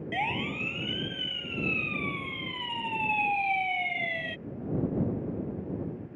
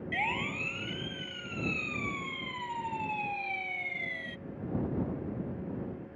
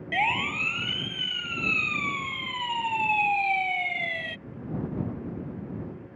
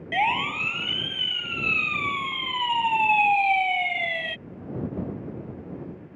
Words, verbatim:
(no speech)